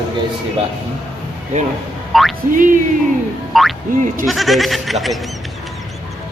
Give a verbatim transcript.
Guys, diba? Yun o. Cheese guys, lapit.